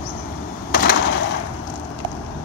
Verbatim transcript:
(no speech)